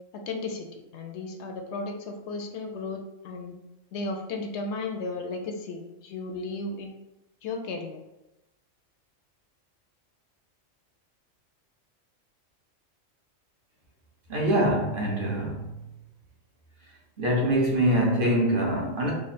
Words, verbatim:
authenticity, and these are the products of personal growth, and they often determine the legacy you leave in your career. Uh, yeah, and uh, that makes me uh, think uh, another